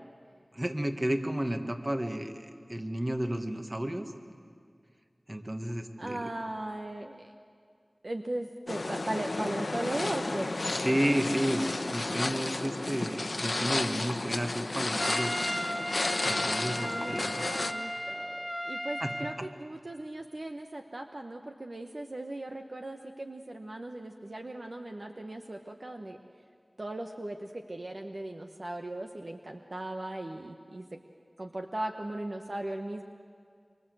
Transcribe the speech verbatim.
Me quedé como en la etapa de el niño de los dinosaurios. Entonces, este Ah, eh, entonces, ¿qué? ¿Pa pale paleontólogo o qué? Sí, sí, mi sueño es, este, mi sueño de niño era ser paleontólogo. Entonces, este Ay. Y, pues, creo que muchos niños tienen esa etapa, ¿no? Porque me dices eso, y yo recuerdo así que mis hermanos, en especial mi hermano menor, tenía su época donde todos los juguetes que quería eran de dinosaurios y le encantaba, y y se comportaba como un dinosaurio él mismo.